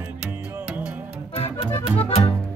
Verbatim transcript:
(no speech)